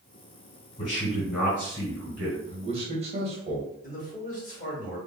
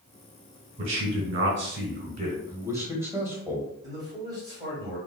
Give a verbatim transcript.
But she did not see who did it. And was successful. In the forest's far north,